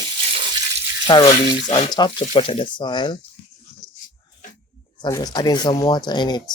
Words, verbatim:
taro leaves on top to protect the soil. So I'm just adding some water in it.